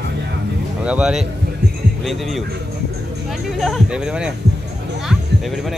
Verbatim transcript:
Apa khabar adik? Boleh interview? Malu lah. Daripada mana? Ha? Daripada mana?